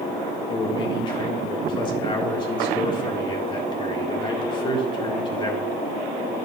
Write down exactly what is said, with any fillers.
who may be twenty plus hours in store for me at that period, and I prefer to turn to them